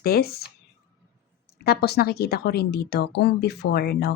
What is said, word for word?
this. Tapos nakikita ko rin dito kung before, no,